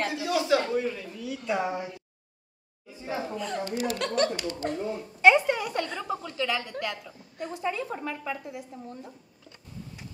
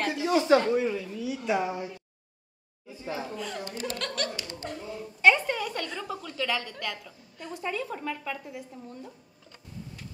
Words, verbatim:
Nerviosa, muy bonita. Este es el Grupo Cultural de Teatro. ¿Te gustaría formar parte de este mundo?